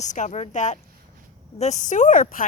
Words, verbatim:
discovered that the sewer pipe